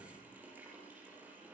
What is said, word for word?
(no speech)